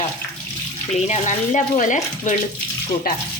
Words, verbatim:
Clean നല്ല പോലെ വെളുക്കൂട്ടാ.